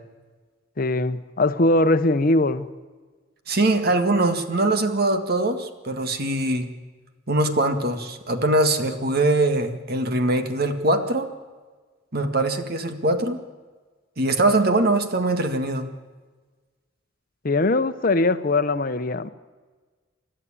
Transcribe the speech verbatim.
Eh, ¿has jugado Resident Evil? Sí, algunos. No los he jugado todos, pero sí unos cuantos. Apenas eh, jugué el remake del cuatro. Me parece que es el cuatro. Y está bastante bueno, está muy entretenido. Sí, a mí me gustaría jugar la mayoría.